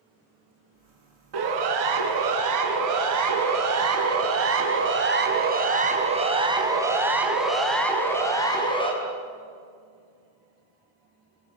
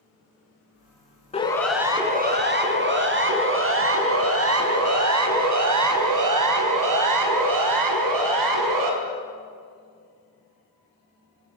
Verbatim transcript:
(no speech)